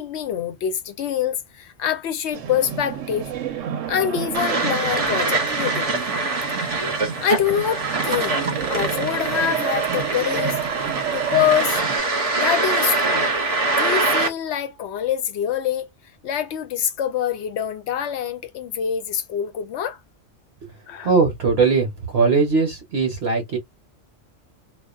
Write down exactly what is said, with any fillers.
me notice details, appreciate perspective, and even plan project creatively. I do not think I would have had the courage to pursue that in school. Do you feel like college really let you discover hidden talent in ways school could not? Oh, totally. Colleges is like a